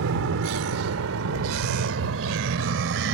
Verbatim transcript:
(no speech)